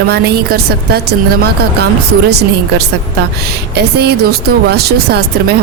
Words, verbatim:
चंद्रमा नहीं कर सकता, चंद्रमा का काम सूरज नहीं कर सकता। ऐसे ही दोस्तों वास्तु शास्त्र में